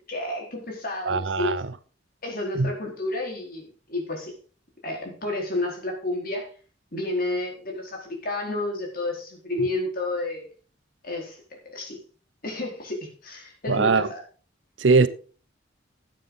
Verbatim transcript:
Qué, qué pesado, y sí, Guau. esa es nuestra cultura y, y pues sí, eh, por eso nace la cumbia, viene de, de los africanos, de todo ese sufrimiento, de, es, eh, sí, sí, es muy Guau. pesado. Sí, es